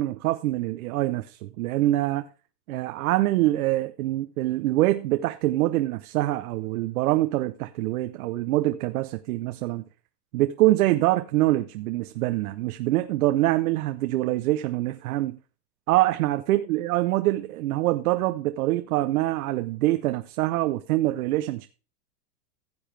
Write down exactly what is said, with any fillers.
نخاف من الاي اي نفسه، لان عامل الويت بتاعت الموديل نفسها او البارامتر بتاعت الويت او الموديل كاباسيتي مثلا بتكون زي دارك نوليدج بالنسبه لنا، مش بنقدر نعملها فيجواليزيشن ونفهم. اه احنا عارفين الاي اي موديل ان هو اتدرب بطريقه ما على الداتا نفسها وفهم الريليشن